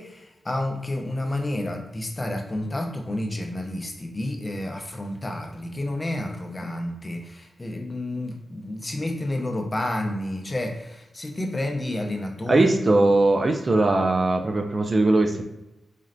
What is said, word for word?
anche una maniera di stare a contatto con i giornalisti, di eh, affrontarli, che non è arrogante, eh, mh, si mette nei loro panni, cioè se te prendi Hai allenatori. visto, hai visto la, proprio a proposito di quello che stai